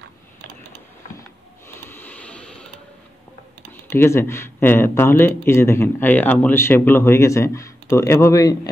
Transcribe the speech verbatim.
ঠিক আছে। তাহলে এই যে দেখেন এই আর্মহোলের শেপগুলো হয়ে গেছে। তো এভাবে